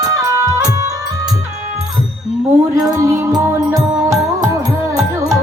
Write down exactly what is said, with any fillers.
মুরলী মনোহর